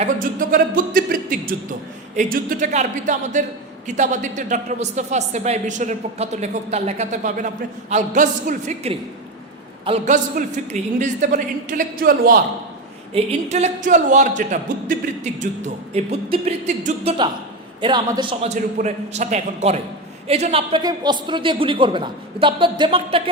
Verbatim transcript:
এখন যুদ্ধ করে বুদ্ধিবৃত্তিক যুদ্ধ। এই যুদ্ধটাকে আরবিতে আমাদের কিতাবাদিতে ডক্টর মুস্তাফা সেবাই মিশরের প্রখ্যাত লেখক, তার লেখাতে পাবেন আপনি আল গজবুল ফিক্রি। আল গজবুল ফিক্রি ইংরেজিতে বলে ইন্টেলেকচুয়াল ওয়ার। এই ইন্টেলেকচুয়াল ওয়ার যেটা বুদ্ধিবৃত্তিক যুদ্ধ, এই বুদ্ধিবৃত্তিক যুদ্ধটা এরা আমাদের সমাজের উপরে সাথে এখন করে। এই জন্য আপনাকে অস্ত্র দিয়ে গুলি করবে না, কিন্তু আপনার দেমাগটাকে